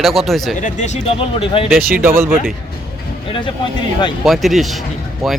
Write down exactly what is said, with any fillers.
এটা কত হয়েছে? এটা দেশি ডবল বডি ভাই। দেশি ডবল বডি এটা হচ্ছে পঁয়ত্রিশ ভাই। পঁয়ত্রিশ